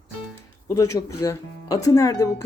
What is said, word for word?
Bu da çok güzel. Atı nerede bu?